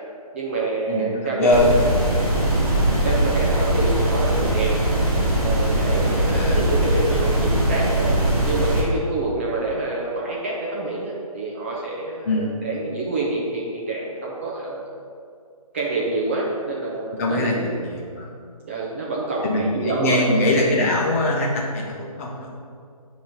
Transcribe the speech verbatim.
Nhưng mà Ừm, cái thực cảm giác đơn. nếu mà cái nào tự nói tự nghe, ờ, để mà ảnh hưởng đến cái sự phát triển của cát. Nhưng mà cái cái khu vực nào mà để mà bãi cát để tắm biển á, thì họ sẽ Ừm. để giữ nguyên hiện hiện hiện trạng, không có, ơ, can thiệp nhiều quá, nên là Không có can thiệp nhiều, ờ. ừ, nó vẫn còn Thì cái mình nghĩ yếu tố, nghe gọi là mình nghĩ là cái đảo, a, Hải Tặc này nó vẫn còn đó.